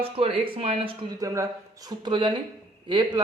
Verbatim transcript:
two আর x minus two যদি আমরা সূত্র জানি, এ প্লাস